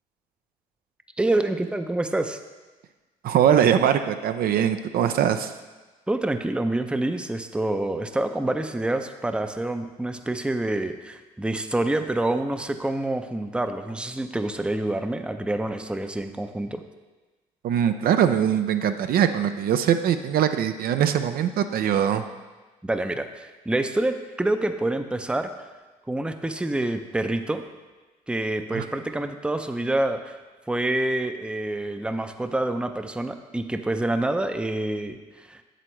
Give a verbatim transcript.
Hey Adrián, ¿qué tal? ¿Cómo estás? Hola, ya Marco, acá muy bien. ¿Tú cómo estás? Todo tranquilo, bien feliz. Esto, estaba con varias ideas para hacer un- una especie de, de historia, pero aún no sé cómo juntarlos. No sé si te gustaría ayudarme a crear una historia así en conjunto. Mm, claro, me, me encantaría. Con lo que yo sepa y tenga la creatividad en ese momento, te ayudo. Dale, mira. La historia creo que puede empezar con una especie de perrito que pues Ah, prácticamente toda su vida fue eh, la mascota de una persona y que pues de la nada eh,